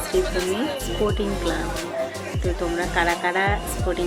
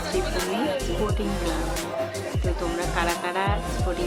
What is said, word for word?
Sreebhumi sporting club. তো তোমরা কারা কারা স্পোর্টিং